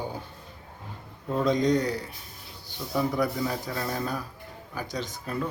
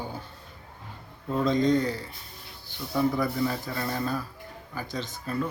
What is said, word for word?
ರೋಡಲ್ಲಿ ಸ್ವತಂತ್ರ ದಿನಾಚರಣೆಯನ್ನು ಆಚರಿಸ್ಕೊಂಡು